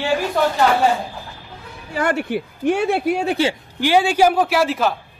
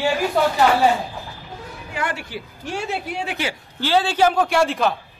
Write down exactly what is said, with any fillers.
ये भी शौचालय है। यहाँ देखिए, ये देखिए, ये देखिए, ये देखिए हमको क्या दिखा।